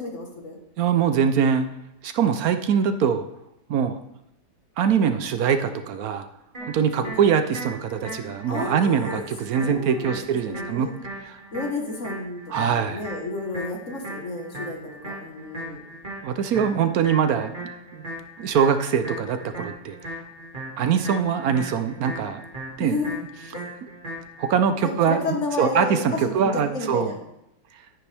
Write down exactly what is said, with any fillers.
めてます？それ。いや、もう全然。しかも最近だと、もうアニメの主題歌とかが、ほんとにかっこいいアーティストの方たちが、もうアニメの楽曲全然提供してるじゃないすか。む米津さんとかね、はい。色々やってますよね、主題歌とか。うんうん。私がほんとにまだ小学生とかだった頃って、アニソンはアニソン、なんか、で、他の曲はそう、アーティストの曲は、あ、そう。